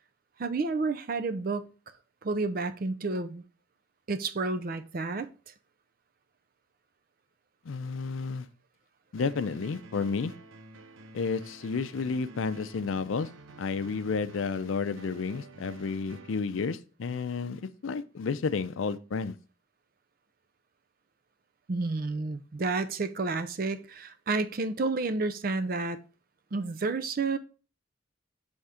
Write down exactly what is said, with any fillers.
Have you ever had a book pull you back into a, its world like that? Mm, definitely, for me, it's usually fantasy novels. I reread The Lord of the Rings every few years, and it's like visiting old friends. Hmm, that's a classic. I can totally understand that. There's a